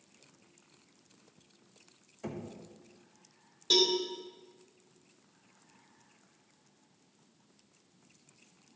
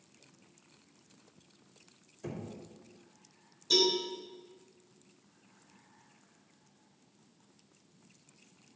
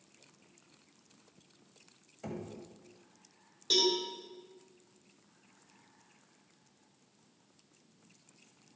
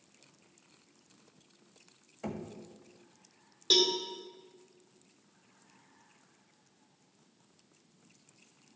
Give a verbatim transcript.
(no speech)